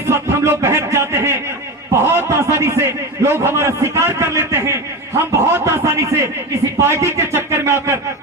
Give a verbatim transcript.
इस वक्त हम लोग बहक जाते हैं, बहुत आसानी से लोग हमारा शिकार कर लेते हैं। हम बहुत आसानी से किसी पार्टी के चक्कर में आकर